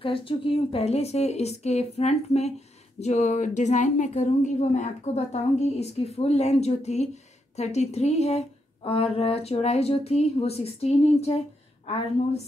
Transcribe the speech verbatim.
कर चुकी हूँ पहले से। इसके फ्रंट में जो डिज़ाइन मैं करूँगी वो मैं आपको बताऊँगी। इसकी फुल लेंथ जो थी थर्टी थ्री है और चौड़ाई जो थी वो सिक्सटीन इंच है। Arm hole